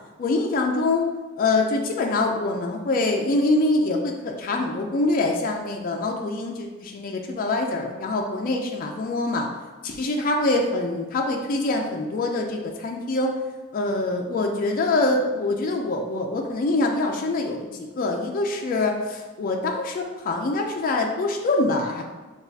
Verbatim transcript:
我印象中，呃，就基本上我们会，因为因为也会可查很多攻略，像那个猫头鹰就是那个 TripAdvisor，然后国内是马蜂窝嘛，其实它会很，它会推荐很多的这个餐厅。呃，我觉得，我觉得我我我可能印象比较深的有几个，一个是我当时好像应该是在波士顿吧，